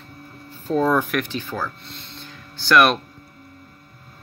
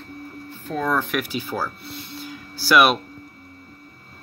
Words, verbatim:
four fifty-four. So